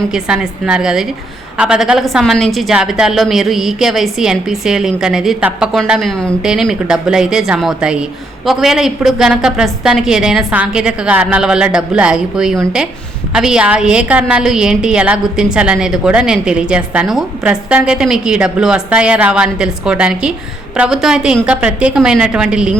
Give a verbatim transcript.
కిసాన్ ఇస్తున్నారు కదా, ఆ పథకాలకు సంబంధించి జాబితాల్లో మీరు ఈకేవైసీ ఎన్పిసిఐ లింక్ అనేది తప్పకుండా మేము ఉంటేనే మీకు డబ్బులు అయితే జమ అవుతాయి. ఒకవేళ ఇప్పుడు గనక ప్రస్తుతానికి ఏదైనా సాంకేతిక కారణాల వల్ల డబ్బులు ఆగిపోయి ఉంటే అవి ఏ కారణాలు ఏంటి, ఎలా గుర్తించాలనేది కూడా నేను తెలియజేస్తాను. ప్రస్తుతానికైతే మీకు ఈ డబ్బులు వస్తాయా రావా అని తెలుసుకోవడానికి ప్రభుత్వం అయితే ఇంకా ప్రత్యేకమైనటువంటి లింక్